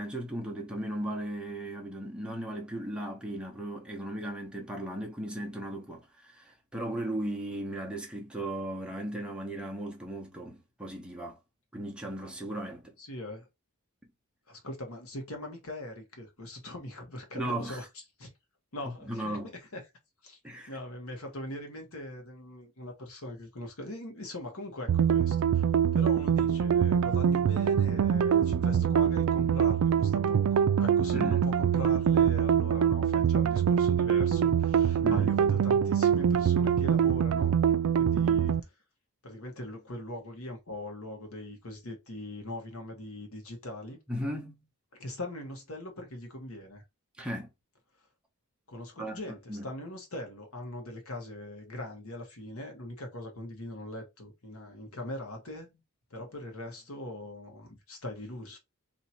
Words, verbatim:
A un certo punto ho detto a me non vale, capito, non ne vale più la pena, proprio economicamente parlando, e quindi se n'è tornato qua. Però pure lui me l'ha descritto veramente in una maniera molto molto positiva, quindi ci andrò sicuramente. Sì, eh. Ascolta, ma si chiama mica Eric, questo tuo amico, per No, caso? No. no, no. No, mi mi hai fatto venire in mente mm, una persona che conosco. E, Insomma, comunque ecco questo. Però uno dice, guadagno bene, ci investo qua, magari comprarle costa poco. Ecco, se uno può Mm, comprarle, allora no, fai già un discorso diverso. Ma io mm, vedo tantissime persone che lavorano, quindi praticamente lo- quel luogo lì è un po' il luogo dei cosiddetti nuovi nomadi digitali, mhm. che stanno in ostello perché gli conviene. Eh, Conoscono guarda, gente, mm, stanno in ostello, hanno delle case grandi alla fine, l'unica cosa condividono un letto in, in camerate, però per il resto stai di lusso.